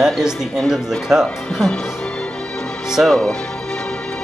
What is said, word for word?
That is the end of the cup. So,